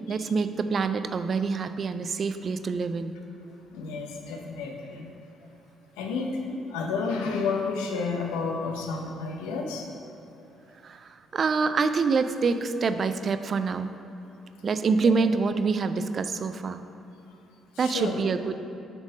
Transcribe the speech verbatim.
Let's make the planet a very happy and a safe place to live in. Yes, definitely. Any other you want to share about or some ideas? Uh, I think let's take step by step for now. Let's implement what we have discussed so far. That should be Sure. a good